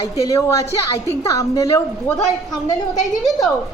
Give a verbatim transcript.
টাইটেলেও আছে, I think থাম্বনেলেও বোধহয় থাম্বনেলে ওটাই দিবি তো।